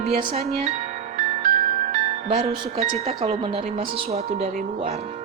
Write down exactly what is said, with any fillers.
Biasanya baru sukacita kalau menerima sesuatu dari luar.